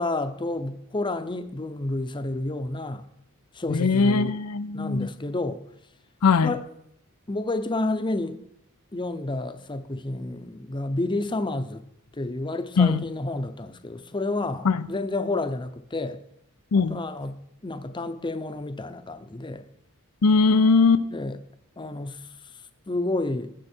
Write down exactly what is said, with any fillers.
とコラに分類されるような小説なんですけど、はい。まあ、僕が一番初めに読んだ作品がビリー・サマーズっていう割と最近うん。の本だったんですけど、それははい。全然ホラーじゃなくて、本当うん。はあのなんか探偵ものみたいな感じで、うーん。で、あのすごい